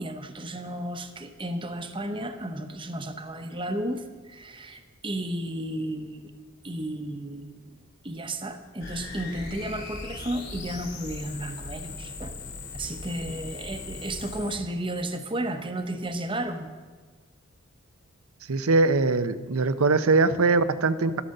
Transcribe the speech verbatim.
y a nosotros se nos, en toda España, a nosotros se nos acaba de ir la luz y, y, y ya está. Entonces intenté llamar por teléfono y ya no pude hablar con ellos. Así que, ¿esto cómo se vivió desde fuera? ¿Qué noticias llegaron? Sí, sí, eh, yo recuerdo ese día fue bastante impactante.